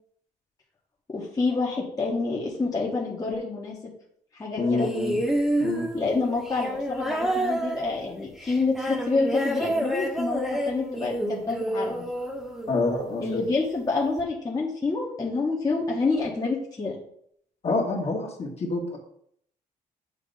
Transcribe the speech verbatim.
وفي واحد تاني اسمه تقريبا الجار المناسب، حاجة كده. لأن الموقع اللي بتفرج عليه كمان بيبقى يعني في ناس كتير بتكتب بالأجنبي، وفي مواقع تانية بتبقى كاتبة بالعربي. اه اه اللي فاهم. بيلفت بقى نظري كمان فيهم إنهم فيهم أغاني أجنبي كتيرة. اه اه ما هو اصلا الكيبوب